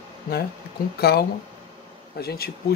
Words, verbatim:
né? Com calma, a gente puxa